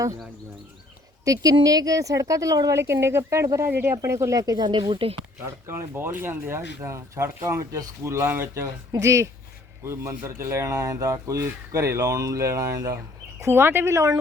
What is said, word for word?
ਹਾਂਜੀ ਹਾਂਜੀ। ਤੇ ਕਿੰਨੇ ਕ ਸੜਕਾਂ ਤੇ ਲਾਉਣ ਵਾਲੇ ਕਿੰਨੇ ਕ ਭੈਣ ਭਰਾ ਜਿਹੜੇ ਆਪਣੇ ਕੋਲ ਲੈ ਕੇ ਜਾਂਦੇ ਬੂਟੇ? ਸੜਕਾਂ ਵਾਲੇ ਬਹੁਤ ਜਾਂਦੇ ਆ, ਜਿੱਦਾਂ ਸੜਕਾਂ ਵਿੱਚ, ਸਕੂਲਾਂ ਵਿੱਚ ਜੀ, ਕੋਈ ਮੰਦਿਰ ਚ ਲੈਣਾ ਆਂਦਾ, ਕੋਈ ਘਰੇ ਲਾਉਣ ਨੂੰ ਲੈਣਾ ਆਂਦਾ, ਖੂਹਾਂ ਤੇ ਵੀ ਲਾਉਣ